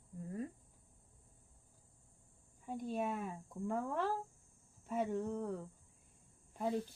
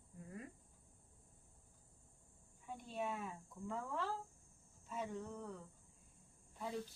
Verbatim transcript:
응? 하리야 고마워? 바로 바로